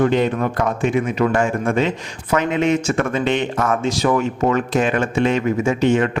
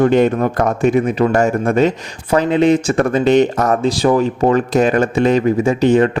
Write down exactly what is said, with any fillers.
ായിരുന്നു കാത്തിരുന്നിട്ടുണ്ടായിരുന്നത്. Finally ചിത്രത്തിൻ്റെ ആദ്യ show ഇപ്പോൾ കേരളത്തിലെ വിവിധ തിയേറ്റർ